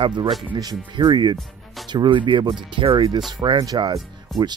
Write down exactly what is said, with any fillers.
have the recognition period to really be able to carry this franchise, which